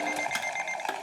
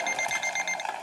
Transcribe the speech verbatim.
(no speech)